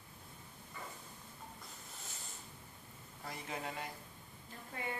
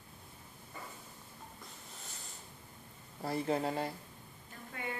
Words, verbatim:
あ、いいかなない